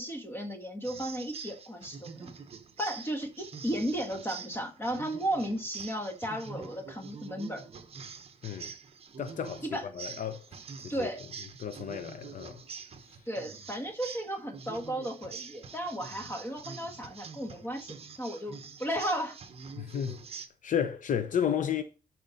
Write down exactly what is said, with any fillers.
系主任的研究方向一点关系都没有，但就是一点点都沾不上。然后他莫名其妙的加入了我的 commit member。嗯，这这好奇怪，然后对，不知道从哪里来的，嗯。对，反正就是一个很糟糕的回忆，但是我还好，因为后面我想一下跟我没关系，那我就不内耗了。是是，这种东西